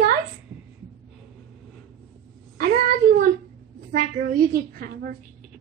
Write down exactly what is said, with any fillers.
Guys, I don't know if you want fat girl, you can have her.